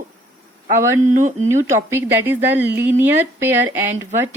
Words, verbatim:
our new, new topic, that is the linear pair and vertical